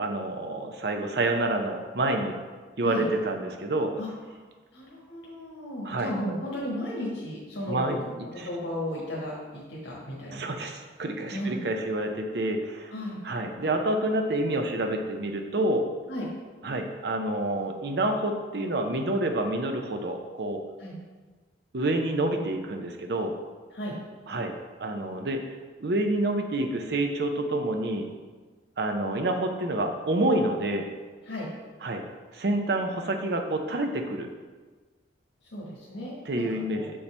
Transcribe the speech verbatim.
あの、最後さよならの前に言われてたんですけど。あ、なるほど。じゃあ、はい。もうほんとに毎日その毎日。お言葉をいただいてたみたいな。そうです。繰り返し繰り返し言われてて、はい。はい。で、後々になって意味を調べてみると、はい。はい、あの、稲穂っていうのは実れば実るほど、こはい。う、上に伸びていくんですけど、はい。はい。あの、で、上に伸びていく成長とともに、あの、稲穂っていうのが重いので、はい。はい、先端、穂先がこう垂れてくるそうですね。っていうイメージ。